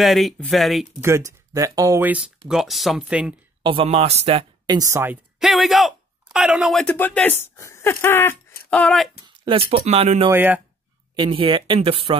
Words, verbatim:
Very, very good. They always got something of a master inside. Here we go. I don't know where to put this. All right. Let's put Manu Neuer in here in the front.